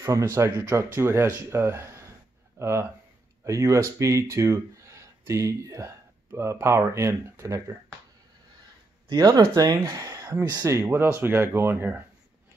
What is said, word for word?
from inside your truck too. It has uh, uh, a U S B to the uh, power in connector. The other thing, let me see, what else we got going here?